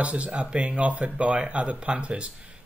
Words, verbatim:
are being offered by other punters.